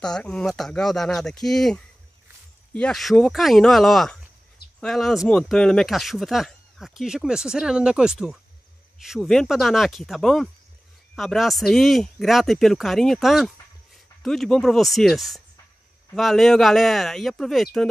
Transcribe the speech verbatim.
um matagal danado aqui. E a chuva caindo, olha lá, ó. Olha lá nas montanhas, como é que a chuva tá. Aqui já começou serenando onde eu estou. Chovendo pra danar aqui, tá bom? Abraço aí, grato aí pelo carinho, tá? Tudo de bom pra vocês. Valeu, galera. E aproveitando